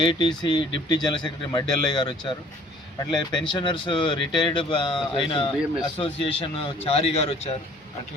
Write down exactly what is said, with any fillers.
AITC deputy general secretary మడ్డెల్లయ్య గారు వచ్చారు. అట్లే పెన్షనర్స్ రిటైర్డ్ అయిన అసోసియేషన్ చారి గారు వచ్చారు.